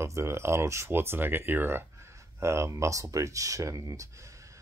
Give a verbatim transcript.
of the Arnold Schwarzenegger era, um, Muscle Beach and